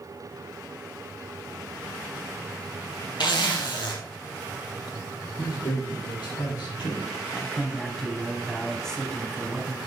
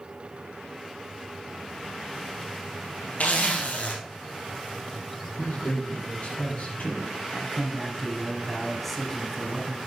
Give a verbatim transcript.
Come back to your valley seeking for weather.